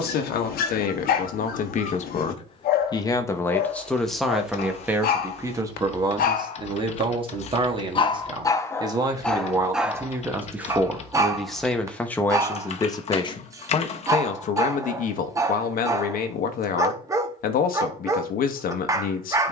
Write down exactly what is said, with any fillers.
Joseph Octavius was not in Petersburg. He had of late stood aside from the affairs of the Petersburg lodges and lived almost entirely in Moscow. His life, meanwhile, continued as before, with the same infatuations and dissipation. For it fails to remedy evil while men remain what they are, and also because wisdom needs